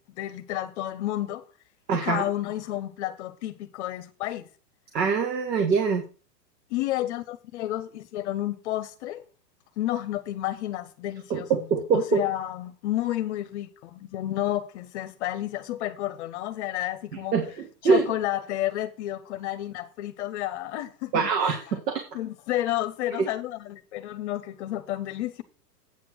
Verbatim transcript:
de literal todo el mundo y cada Ajá. uno hizo un plato típico de su país. Ah, ya. Y ellos, los griegos, hicieron un postre, no, no te imaginas, delicioso, o sea, muy, muy rico. Yo, no, ¿qué es esta delicia? Súper gordo, ¿no? O sea, era así como chocolate derretido con harina frita, o sea, Wow. cero, cero saludable, pero no, qué cosa tan deliciosa.